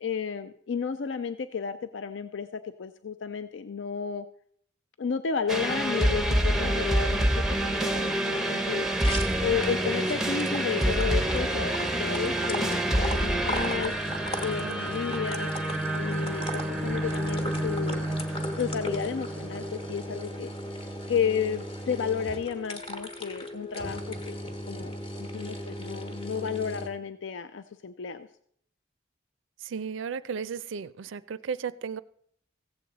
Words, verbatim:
eh, y no solamente quedarte para una empresa que, pues, justamente no no te valora ni el el el ponerte a ti mismo de de retos personales que tu estabilidad emocional, pues sí es algo que, que se valoraría más, ¿no? Que un trabajo que, pues, como dijimos, pues no, no valora realmente a, a sus empleados. Sí, ahora que lo dices, sí, o sea, creo que ya tengo